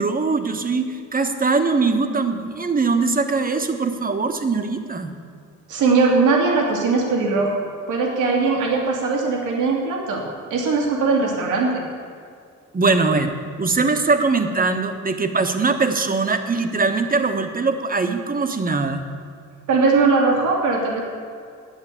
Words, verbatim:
Yo, yo soy castaño, mi hijo también. ¿De dónde saca eso, por favor, señorita? Señor, nadie en la cocina es pelirrojo. Puede que alguien haya pasado y se le caiga en el plato. Eso no es culpa del restaurante. Bueno, a ver, usted me está comentando de que pasó una persona y literalmente arrojó el pelo ahí como si nada. Tal vez no lo arrojó, pero tal vez